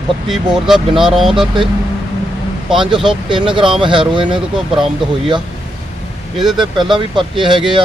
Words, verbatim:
ਬੱਤੀ ਬੋਰ ਦਾ ਬਿਨਾਂ ਰੌਂਦ ਤੇ ਪੰਜ ਸੌ ਤਿੰਨ ਗ੍ਰਾਮ ਹੈਰੋਇਨ ਇਹਦੇ ਕੋਲ ਬਰਾਮਦ ਹੋਈ ਆ। ਇਹਦੇ ਤੇ ਪਹਿਲਾਂ ਵੀ ਪਰਚੇ ਹੈਗੇ ਆ।